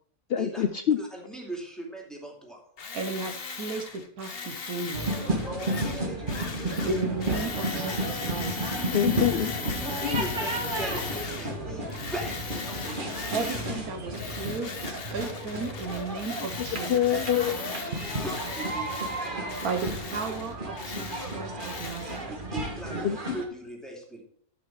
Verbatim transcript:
Il a Thank you, Jesus. plané le chemin devant toi. And he has placed the path before you. In the name of Jesus Christ. Everything that was closed, open in the name of Jesus. By the power of Jesus Christ of Nazareth.